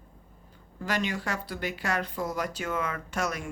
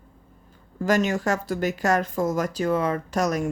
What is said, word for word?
when you have to be careful what you are telling